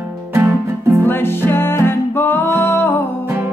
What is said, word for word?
flesh and bone.